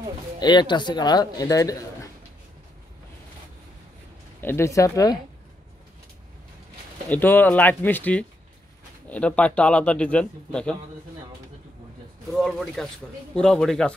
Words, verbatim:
এই একটা আছে কালার, এটা এটা হচ্ছে আপনার এটা লাইট মিষ্টি, এটা পাঁচটা আলাদা ডিজাইন দেখেন, পুরো বডি কাজ করে, পুরো বডি কাজ